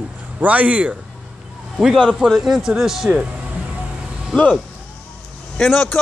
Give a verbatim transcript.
right here. We got to put an end to this shit. Look, in her car.